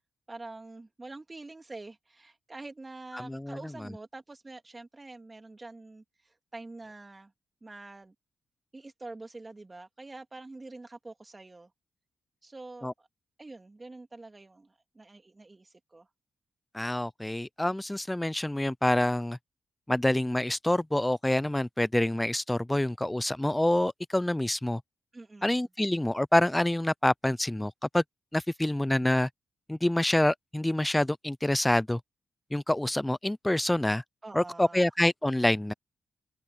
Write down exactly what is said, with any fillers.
Parang walang feelings, eh. Kahit na Tama nga kausap naman. mo tapos me siyempre meron diyan time na mag-iistorbo sila, 'di ba? Kaya parang hindi rin naka-focus sa'yo. So, O ayun gano'n talaga yung nai naiisip ko. Ah, okey. Um, since na-mention mo yung parang madaling maistorbo o kaya naman puwede ring maistorbo yung kausap mo o ikaw na mismo. Mm. Ano yung feeling mo or parang ano yung napapansin mo kapag nafi-feel mo na na hindi masya hindi masyadong interesado yung kausap mo in person, ah, or o Oo. kaya kahit online na?